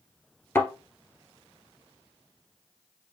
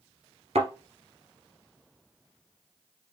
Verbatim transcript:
(no speech)